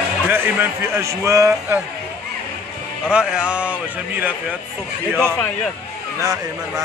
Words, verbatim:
دائما في أجواء رائعة وجميلة في هذه الصبحية دائما.